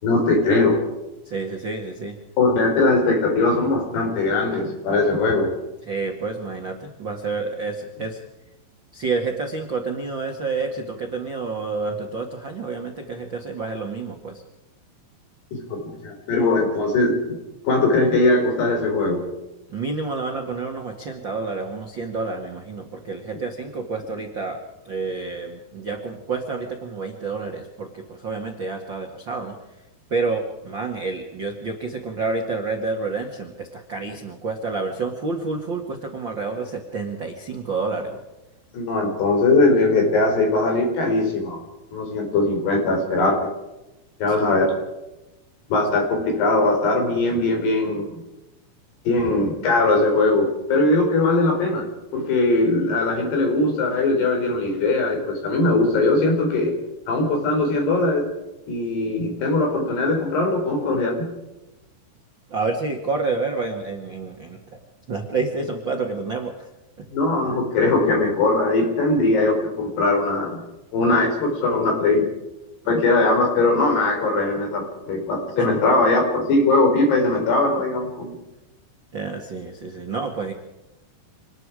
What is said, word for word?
No te creo. Sí, sí, sí, sí, sí. Porque antes las expectativas son bastante grandes para ese juego. Sí, pues imagínate, va a ser, es, es, si el G T A cinco ha tenido ese éxito que ha tenido durante todos estos años, obviamente que el G T A seis va a ser lo mismo, pues. Hijo de pucha. Pero entonces, ¿cuánto crees que iba a costar ese juego? Mínimo le van a poner unos ochenta dólares, unos cien dólares, me imagino, porque el G T A cinco cuesta ahorita, eh, ya con- cuesta ahorita como veinte dólares, porque pues obviamente ya está desfasado, ¿no? Pero, man, el, yo, yo quise comprar ahorita el Red Dead Redemption, está carísimo, cuesta la versión full, full, full, cuesta como alrededor de setenta y cinco dólares. No, entonces el, el G T A seis va a salir carísimo. Unos ciento cincuenta, espérate. Ya vas a ver. Va a estar complicado, va a estar bien, bien, bien, bien caro ese juego. Pero yo digo que vale la pena, porque a la gente le gusta, a ellos ya vendieron la idea, y pues a mí me gusta. Yo siento que aún costando cien dólares y tengo la oportunidad de comprarlo, compro, fíjate. A ver si corre, verlo en, en, en, en la PlayStation cuatro que tenemos. No, no creo que me corra. Ahí tendría yo que comprar una, una Xbox o una Play. Cualquiera de ambas, pero no me va a correr en esa Play cuatro. Se me traba ya por sí, juego FIFA y se me traba, no digamos. Eh, sí, sí, sí. No, pues